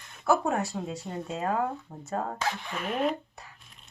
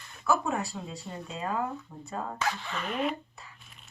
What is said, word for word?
거꾸로 하시면 되시는데요. 먼저 테이프를 탁